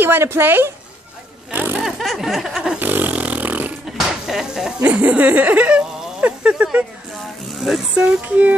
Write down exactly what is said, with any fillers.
You want to play? That's so cute.